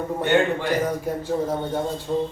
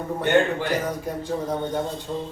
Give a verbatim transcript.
Channel કેમ છો? બધા મજામાં છો?